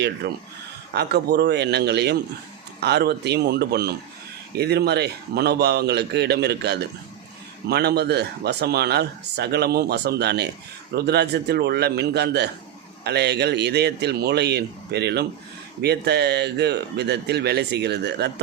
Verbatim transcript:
ஏற்றும் ஆக்கப்பூர்வ எண்ணங்களையும் ஆர்வத்தையும் உண்டு பண்ணும். எதிர்மறை மனோபாவங்களுக்கு இடம் இருக்காது. மனமது வசமானால் சகலமும் வசம்தானே. ருத்ராட்சத்தில் உள்ள மின்காந்த அலைகள் இதயத்தில் மூளையின் பேரிலும் வியத்தகு விதத்தில் வேலை செய்கிறது. இரத்த